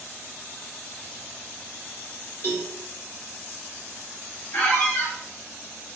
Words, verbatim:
(no speech)